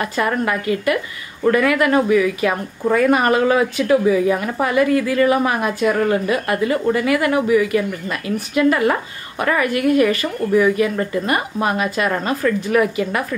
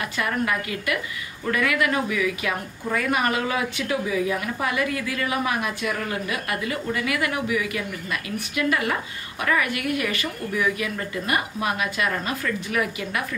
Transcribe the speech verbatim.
അച്ചാറുണ്ടാക്കിയിട്ട് ഉടനെ തന്നെ ഉപയോഗിക്കാം, കുറേ നാളുകൾ വെച്ചിട്ട് ഉപയോഗിക്കാം. അങ്ങനെ പല രീതിയിലുള്ള മാങ്ങാച്ചാറുകളുണ്ട്. അതിൽ ഉടനെ തന്നെ ഉപയോഗിക്കാൻ പറ്റുന്ന, ഇൻസ്റ്റൻ്റ് അല്ല, ഒരാഴ്ചയ്ക്ക് ശേഷം ഉപയോഗിക്കാൻ പറ്റുന്ന മാങ്ങാച്ചാറാണ്. ഫ്രിഡ്ജിൽ വെക്കേണ്ട.